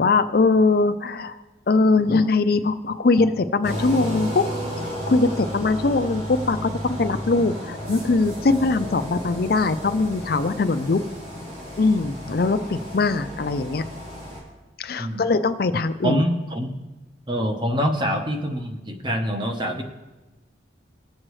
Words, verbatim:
ว่า เออ เออ ยังไงดี พอ พอคุยกันเสร็จประมาณชั่วโมงหนึ่งปุ๊บ คุยกันเสร็จประมาณชั่วโมงหนึ่งปุ๊บ ปาก็จะต้องไปรับลูก แล้วคือเส้นพระราม สอง ปาไปไม่ได้ เพราะมันมีข่าวว่าถนนยุบ อืม แล้วรถติดมาก อะไรอย่างเงี้ย อืม ก็เลยต้องไปทางออื่น ม ของ เอ่อ ของน้องสาวพี่ก็มีเหตุการณ์ของน้องสาวพี่